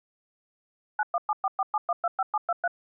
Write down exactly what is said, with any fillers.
(no speech)